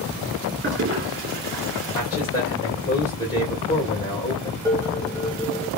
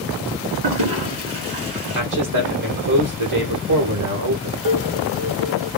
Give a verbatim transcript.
Hatches that had been closed the day before were now open.